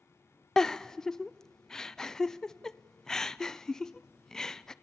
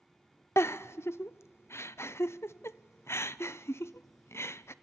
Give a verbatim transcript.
(no speech)